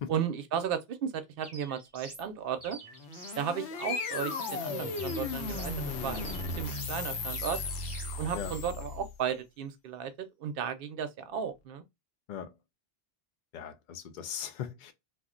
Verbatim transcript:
Und ich war sogar zwischenzeitlich hatten wir mal zwei Standorte. Da habe ich auch äh, ich habe den anderen Standort dann geleitet. Das war eigentlich 'n bisschen kleiner Standort und habe Ja, von dort aber auch beide Teams geleitet und da ging das ja auch, ne? ja. Ja, also das